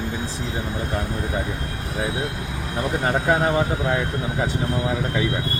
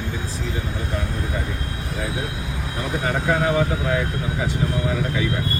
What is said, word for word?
ടെൻഡൻസിയിൽ നമ്മൾ കാണുന്ന ഒരു കാര്യം, അതായത് നമുക്ക് നടക്കാനാവാത്ത പ്രായത്തിൽ നമുക്ക് അച്ഛനമ്മമാരുടെ കൈ വേണം.